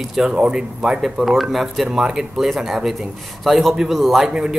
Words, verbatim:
features, audit, white paper, roadmaps, their marketplace and everything. So I hope you will like my video.